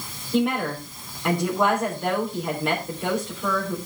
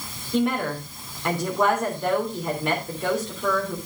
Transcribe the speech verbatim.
He met her, and it was as though he had met the ghost of her who